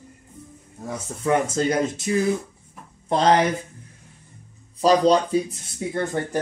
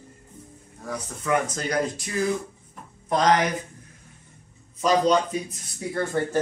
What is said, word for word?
And that's the front. So you got your two five, five watt feet speakers right there.